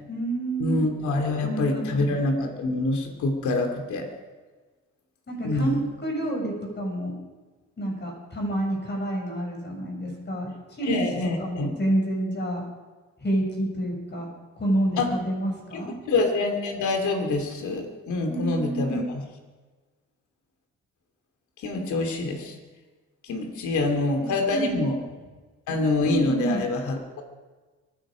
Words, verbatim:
うんと、あれはやっぱり食べられなかった。ものすごく辛くて。なんか韓うん。国料理とかも、なんかたまに辛いのあるじゃないですか。キえムチとかもえええええ。全然じゃあ平気というか、好んで食あ、べますか？キムチは全然大丈夫です。ううん、好んで食べーん。ます。キムチ美味しいです。キムチ、あの、体にも、あの、いいのであれば、